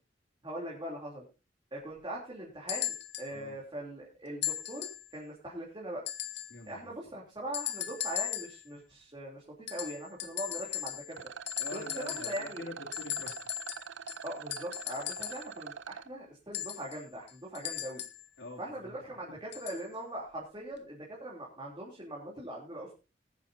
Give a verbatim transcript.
هقول لك بقى اللي حصل. آه، كنت قاعد في الامتحان، اه. فالدكتور كان مستحلف لنا بقى. يا نهار احنا بص، ابيض. بصراحه احنا دفعه يعني مش مش مش لطيفه قوي، يعني احنا كنا بنقعد نرخم على الدكاتره. اه بس ده احنا ده ده كده يعني. الدكتور يكرهه. اه بالظبط. آه، بس عشان احنا كنا احنا ستيل دفعه جامده، احنا دفعه جامده قوي. اه فاحنا بالظبط. بنرخم على الدكاتره لان هم حرفيا الدكاتره ما ما عندهمش المعلومات اللي عندنا اصلا.